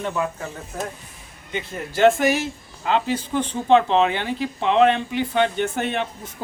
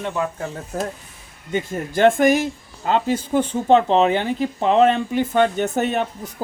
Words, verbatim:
बात कर लेते हैं। देखिए जैसे ही आप इसको सुपर पावर यानी कि पावर एम्पलीफायर जैसे ही आप उसको